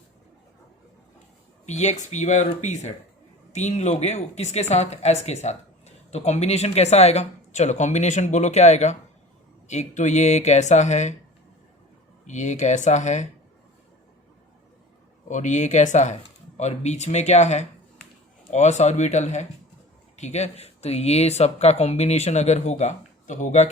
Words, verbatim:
P x, P Y और P Z तीन लोग हैं, किसके साथ? एस के साथ। तो कॉम्बिनेशन कैसा आएगा? चलो कॉम्बिनेशन बोलो क्या आएगा। एक तो ये एक ऐसा है, ये एक ऐसा है और ये एक ऐसा है, और बीच में क्या है? ऑस ऑर्बिटल है, ठीक है। तो ये सब का कॉम्बिनेशन अगर होगा तो होगा